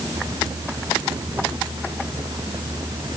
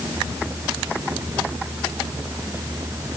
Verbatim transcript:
(no speech)